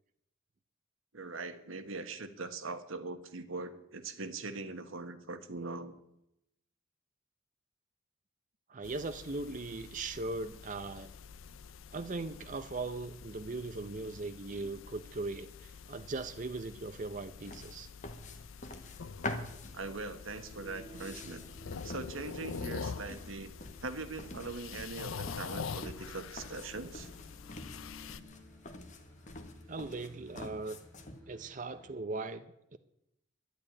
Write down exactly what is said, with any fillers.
You're right. Maybe I should dust off the old keyboard. It's been sitting in the corner for too long. Uh, yes, absolutely sure. Uh, I think of all the beautiful music you could create. Uh, just revisit your favorite pieces. I will. Thanks for the encouragement. So, changing gears slightly, have you been following any of the current political discussions? A little, uh, it's hard to avoid